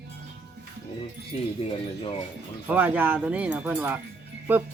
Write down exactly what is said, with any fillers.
สี่เดือนเลยโยเพราะว่ายาตัวนี้นะเพื่อนว่าปึ๊บ